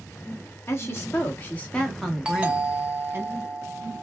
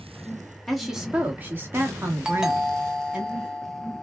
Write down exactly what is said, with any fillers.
As she spoke, she spat upon the ground, and